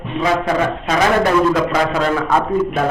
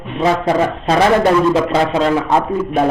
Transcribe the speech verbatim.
sarana dan juga prasarana atlet dalam